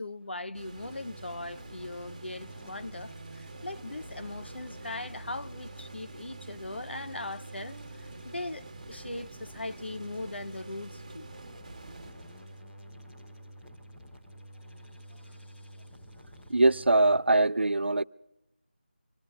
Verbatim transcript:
So why do you know like joy, fear, guilt, wonder? Like these emotions guide how we treat each other and ourselves. They shape society more than the rules do. Yes, uh, I agree. You know, like